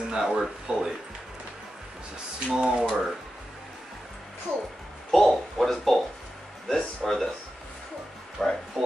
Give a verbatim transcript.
in that word pulley? It's a small word. Pull. Pull. What is pull? This or this? Pull. Right. Pull.